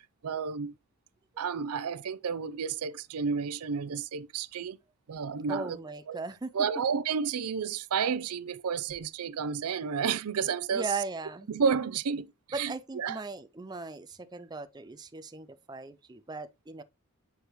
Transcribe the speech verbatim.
Well, um, I, I think there would be a sixth generation or the six G. Well, I'm not Oh looking my for. god. Well, I'm hoping to use five G before six G comes in, right? Because I'm still Yeah, yeah. four G. But I think my my second daughter is using the five G, but in a